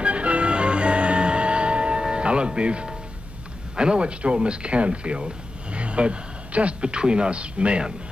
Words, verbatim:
Now, look, Beef, I know what you told Miss Canfield, but just between us men,